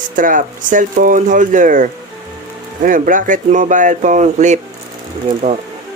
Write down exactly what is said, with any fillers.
strap, cellphone holder, ano, bracket mobile phone clip. Yan po.